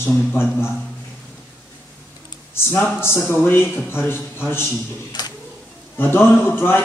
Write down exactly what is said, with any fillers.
Song Padma Snap Sakaway Kaparshi Ladon Utrai